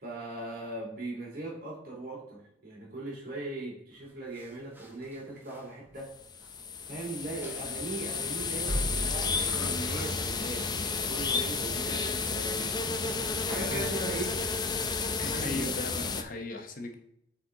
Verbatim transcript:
فبينزلك اكتر واكتر، يعني كل شويه يكتشف لك، يعمل لك اغنيه تطلع على حته، فاهم؟ لا اغانيه اغانيه دايما كلها تحس ان هي شغاله، كل شويه يجيب اغنيه جديده، حاجه كده كده ايه. دي حقيقة فعلا، دي حقيقة حسين